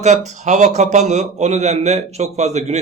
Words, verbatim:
Fakat hava kapalı, o nedenle çok fazla güneş